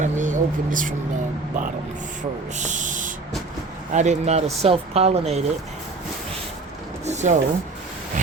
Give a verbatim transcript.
Let me open this from the bottom first. I didn't know how to self-pollinate it, so